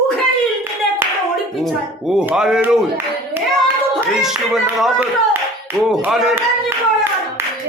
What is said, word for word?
ഊഹയിൽ നിന്നെ കൊണ്ട് ഒളിപ്പിച്ചാൽ ഓ ഹല്ലേലൂയ യേശുവിന്റെ നാമത്തിൽ ഓ ഹല്ലേലൂയ